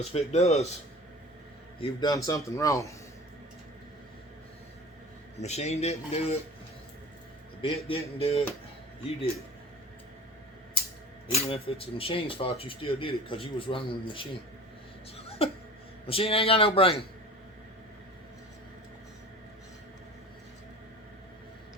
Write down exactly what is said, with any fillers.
If it does, you've done something wrong. The machine didn't do it. The bit didn't do it. You did it. Even if it's the machine's fault, you still did it because you was running the machine. Machine ain't got no brain.